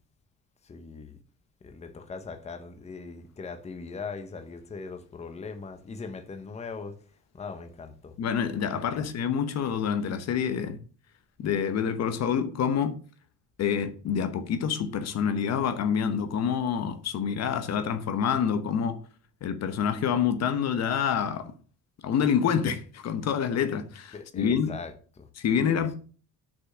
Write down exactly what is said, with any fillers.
Sí, eh, le toca sacar eh, creatividad y salirse de los problemas y se meten nuevos. No, me encantó. Bueno, ya, aparte se ve mucho durante la serie de Better Call Saul cómo eh, de a poquito su personalidad va cambiando, cómo su mirada se va transformando, cómo el personaje va mutando ya a un delincuente con todas las letras. E- Si bien, Exacto. si bien era